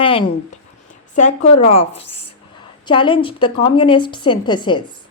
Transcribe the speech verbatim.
and Sakharov's challenged the communist synthesis.